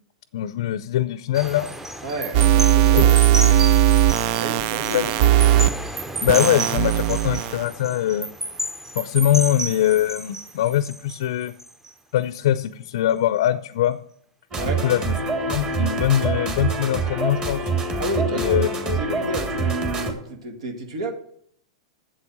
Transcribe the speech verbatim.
On joue le seizième de finale là. Ouais. Bah ouais, c'est un match important, et cetera. Ça, euh, forcément, mais euh, bah en vrai, c'est plus euh, pas du stress, c'est plus euh, avoir hâte, tu vois. Ouais. Du coup, là, je me suis une bonne, euh, bonne semaine d'entraînement, je pense. Ah oui, toi, Et, euh, t'es titulaire?